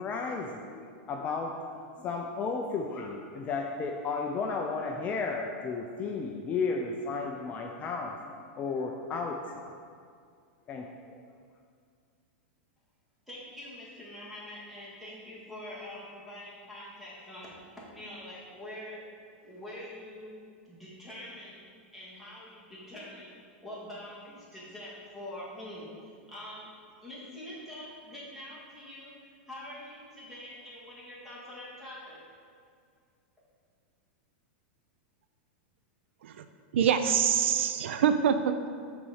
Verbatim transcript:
surprised about some awful thing that I'm gonna wanna hear to see here inside my house or outside. Thank you. Thank you, Mister Muhammad, and thank you for um, providing context on, you know, like where where you determine and how you determine what boundaries to set for whom. Um, Miz Smita, good now to you. How are you today, and what are your thoughts on our topic? Yes.